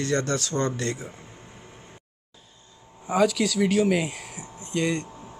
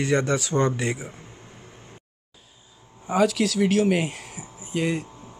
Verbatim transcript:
ज़्यादा सवाब देगा। आज की इस वीडियो में ये